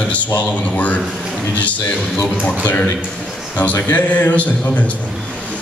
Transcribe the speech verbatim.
to swallow in the word. Can you just say it with a little bit more clarity? And I was like, yeah, yeah, yeah, okay, that's fine.